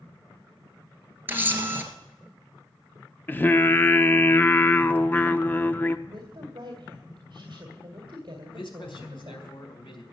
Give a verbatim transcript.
Hmm. This question is like for Medit.